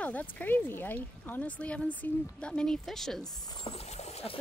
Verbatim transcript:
Wow, that's crazy. I honestly haven't seen that many fishes.